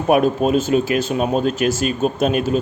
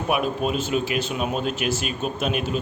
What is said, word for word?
పాడు పోలీసులు కేసు నమోదు చేసి గుప్త నిధులు